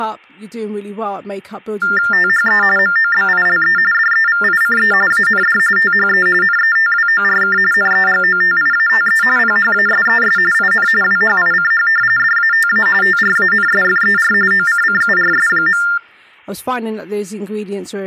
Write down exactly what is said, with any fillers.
up, you're doing really well at makeup, building your clientele, um, went freelance, was making some good money. And um, at the time I had a lot of allergies, so I was actually unwell. Mm-hmm. My allergies are wheat, dairy, gluten and yeast intolerances. I was finding that those ingredients were